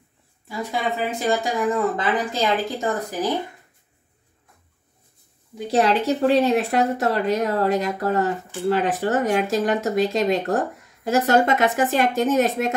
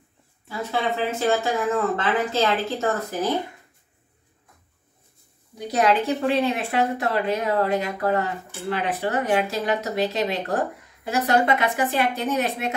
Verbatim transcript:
ನಮಸ್ಕಾರ ಫ್ರೆಂಡ್ಸ್, ಇವತ್ತು ನಾನು ಬಾಣಂತಿ ಅಡಿಕೆ ತೋರಿಸ್ತೀನಿ. ಅದಕ್ಕೆ ಅಡಿಕೆ ಪುಡಿ ನೀವು ಎಷ್ಟಾದರೂ ತೊಗೊಳ್ರಿ, ಅವಳಿಗೆ ಹಾಕೊಳ್ಳೋ ಇದು ಮಾಡೋಷ್ಟು. ಎರಡು ತಿಂಗಳಂತೂ ಬೇಕೇ ಬೇಕು. ಅದಕ್ಕೆ ಸ್ವಲ್ಪ ಕಸಕಸಿ ಹಾಕ್ತೀನಿ, ನೀವು ಎಷ್ಟು ಬೇಕು